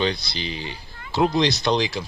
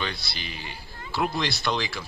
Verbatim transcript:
ці круглые столы,